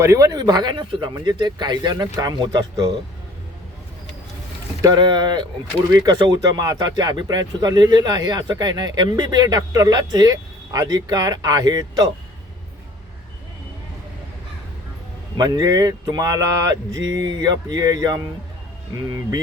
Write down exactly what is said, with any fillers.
परिवहन विभागानं सुद्धा म्हणजे ते कायद्यानं काम होत असतं. तर पूर्वी कसं होतं, मग आता त्या अभिप्रायात सुद्धा लिहिलेलं आहे, असं काही नाही. एम बी बी एस डॉक्टरलाच हे अधिकार आहेत. म्हणजे तुम्हाला जी एफ ए एम बी